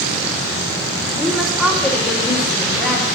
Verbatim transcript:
We must offer it your wisdom, right?